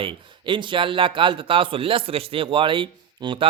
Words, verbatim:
ان شاء الله کال تاسو لس رشتې غواړئ